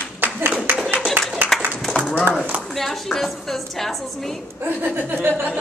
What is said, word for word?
Right. Now she knows what those tassels mean.